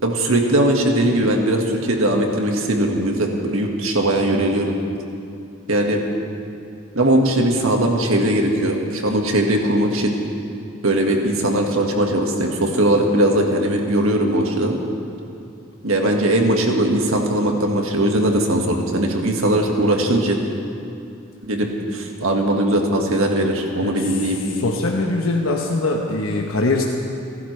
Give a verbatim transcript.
Ya bu sürekli ama işte dediğim gibi ben biraz Türkiye'de devam ettirmek istemiyorum. Bu yüzden böyle yurt dışına bayağı yöneliyorum. Yani ama onun için bir sağlam bir çevre gerekiyor. Şu an o çevreyi kurmak için böyle bir insanlarla tanışma aşamasındayım. Sosyal olarak biraz da kendimi yoruyorum bu açıdan. Ya bence en başarılı insan tanımaktan başlıyor. O yüzden de sana sordum. Sen de çok insanlarla çok uğraştığın için dedim abi bana güzel tavsiyeler verir. Onu bir dinleyeyim. Sosyal medya üzerinde aslında e, kariyer